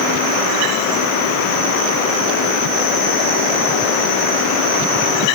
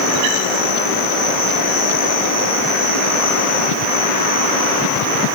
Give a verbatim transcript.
(no speech)